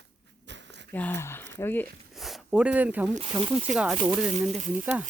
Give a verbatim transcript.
야, 여기 오래된 경, 경풍치가 아주 오래됐는데 보니까